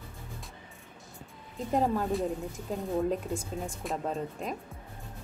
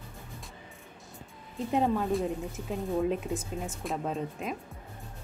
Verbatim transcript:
ಈ ಥರ ಮಾಡೋದರಿಂದ ಚಿಕನ್ಗೆ ಒಳ್ಳೆ ಕ್ರಿಸ್ಪಿನೆಸ್ ಕೂಡ ಬರುತ್ತೆ.